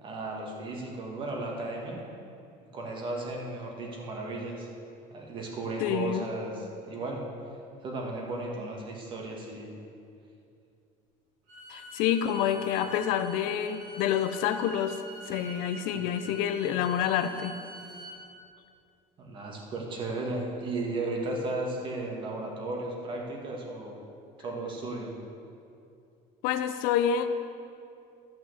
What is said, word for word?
a los físicos, bueno, la academia, con eso hacen, mejor dicho, maravillas, eh, descubren Sí, cosas y bueno, eso también es bonito, ¿no? Esa historia, sí. sí, como de que a pesar de, de los obstáculos, se, ahí sigue, ahí sigue el, el amor al arte. Nada, súper chévere. ¿Y ahorita estás que en laboratorios, prácticas o solo estudio? Pues estoy en